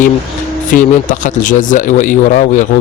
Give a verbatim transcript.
في منطقة الجزائر ويراوغ